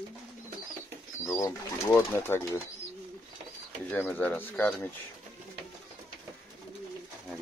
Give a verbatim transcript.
Gołąbki głodne, także idziemy zaraz karmić.